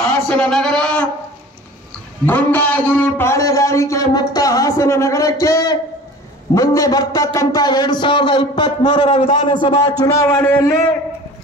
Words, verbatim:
ಹಾಸನ ನಗರ ಗುಂಡಾಗಿರಿ ಪಾಳೆಗಾರಿಕೆ ಮುಕ್ತ ಹಾಸನ ನಗರಕ್ಕೆ ಮುಂದೆ ಬರ್ತಕ್ಕಂತ ಎರಡ್ ಸಾವಿರದ ಇಪ್ಪತ್ತ್ ಮೂರರ ವಿಧಾನಸಭಾ ಚುನಾವಣೆಯಲ್ಲಿ